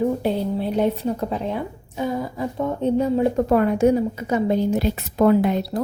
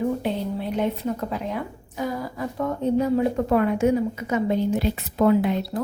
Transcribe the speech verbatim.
ഒരു day in my life എന്നൊക്കെ പറയാം. അപ്പോൾ ഇന്ന് നമ്മളിപ്പോൾ പോണത് നമുക്ക് കമ്പനിയിൽ നിന്ന് ഒരു എക്സ്പോ ഉണ്ടായിരുന്നു.